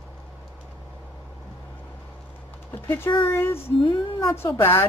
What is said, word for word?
The picture is mm, not so bad.